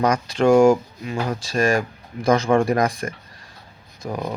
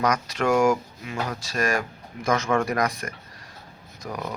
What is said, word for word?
মাত্র হচ্ছে দশ বারো দিন আছে। তো